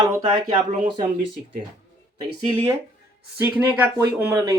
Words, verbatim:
होता है कि आप लोगों से हम भी सीखते हैं। तो इसीलिए सीखने का कोई उम्र नहीं